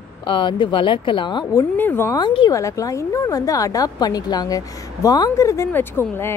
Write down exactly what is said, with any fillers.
வந்து வளர்க்கலாம். ஒன்று வாங்கி வளர்க்கலாம், இன்னொன்று வந்து அடாப்ட் பண்ணிக்கலாங்க. வாங்குறதுன்னு வச்சுக்கோங்களேன்,